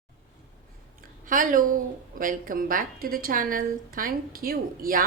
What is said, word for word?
Hello, welcome back to the channel. Thank you. Yeah.